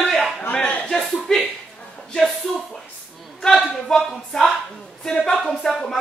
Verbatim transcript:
Amen. Je soupire, je souffre. Quand tu me vois comme ça, ce n'est pas comme ça comment